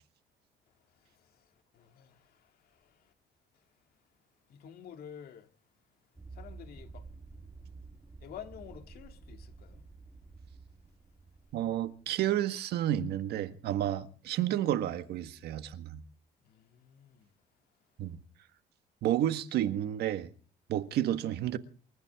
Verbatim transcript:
그러면 이 동물을 사람들이 막 애완용으로 키울 수도 있을까요? 어, 키울 수는 있는데 아마 힘든 걸로 알고 있어요, 저는. 음, 음. 먹을 수도 있는데 먹기도 좀 힘들.